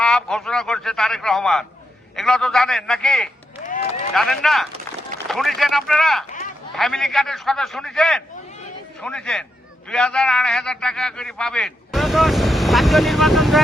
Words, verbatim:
ঘোষণা করছে তারেক রহমান, এগুলো তো জানেন নাকি? জানেন না? শুনেছেন আপনারা? ফ্যামিলি কার্ডের কথা শুনেছেন? শুনেছেন দুই হাজার আড়াই হাজার টাকা করে পাবেন।